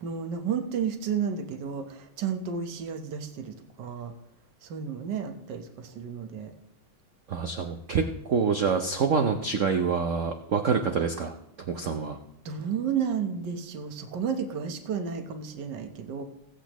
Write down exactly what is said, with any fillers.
のな本当に普通なんだけどちゃんと美味しい味出してるとか、そういうのもねあったりとかするので。あ、じゃあもう結構じゃあそばの違いは分かる方ですか、ともこさんは。どうなんでしょう、そこまで詳しくはないかもしれないけど、